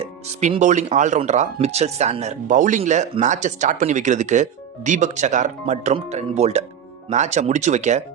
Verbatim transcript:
spin bowling ஆல்ரவுண்டரா Mitchell Santner, பவுலிங்ல மேட்சை start பண்ணி வைக்கிறதுக்கு தீபக் சகார் மற்றும் ட்ரெண்ட் போல்ட், மேட்சை முடிச்சு வைக்க